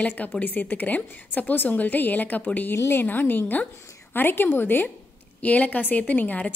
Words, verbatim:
ஏலக்காய் பொடி சேர்த்துக்கிறேன். சப்போஸ் உங்கள்கிட்ட ஏலக்காய் பொடி இல்லைன்னா நீங்கள் அரைக்கும் போதே ஏலக்காய் சேர்த்து நீங்கள் அரைச்சி